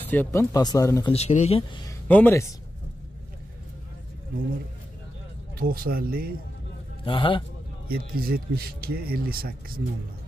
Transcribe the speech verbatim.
kutyapman, pastlarini qilish kerak ekan. Nomeringiz? Nomer to'qsonlik. Aha. yetti yuz yetmish ikki ellik sakkiz nol.